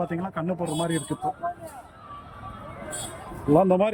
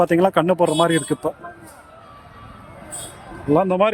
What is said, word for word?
பார்த்தீங்களா கண்ணு போடுற மாதிரி இருக்குது. இப்போ எல்லாம் இந்த மாதிரி